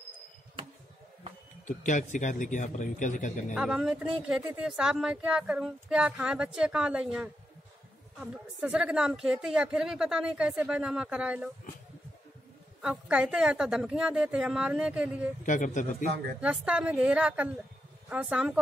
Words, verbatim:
तो क्या शिकायत लेके यहाँ पर आई, क्या शिकायत करने आई? अब हम इतनी खेती थी साहब, मैं क्या करूँ, क्या खाएं, बच्चे कहाँ लाई हैं। अब ससुर के नाम खेती है, फिर भी पता नहीं कैसे बैनामा कराए लो। अब कहते हैं तो धमकियाँ देते हैं मारने के लिए। क्या करते थे? रास्ता में घेरा कल और शाम को